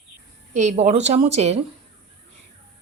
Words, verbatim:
এই বড় চামচের